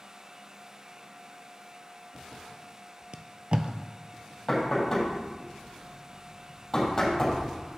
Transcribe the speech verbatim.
(no speech)